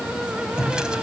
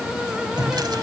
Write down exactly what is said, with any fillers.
(no speech)